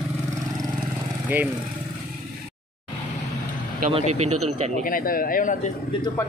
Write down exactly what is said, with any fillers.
Game. Kamu pipindot ng tiyan. Ikan ito. Ayaw na dito pa